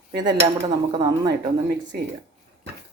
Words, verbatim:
അപ്പോൾ ഇതെല്ലാം കൂടെ നമുക്ക് നന്നായിട്ടൊന്ന് മിക്സ് ചെയ്യാം.